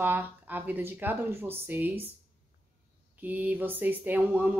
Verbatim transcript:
a vida de cada um de vocês, que vocês tenham um ano